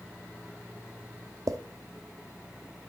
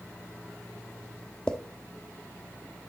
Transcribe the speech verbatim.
(no speech)